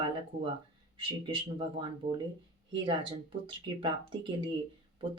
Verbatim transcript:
बालक हुआ। श्री कृष्ण भगवान बोले, हे राजन, पुत्र की प्राप्ति के लिए पुत्र